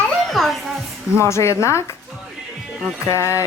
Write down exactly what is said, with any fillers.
Ale możesz. Może jednak? Okej. Okay.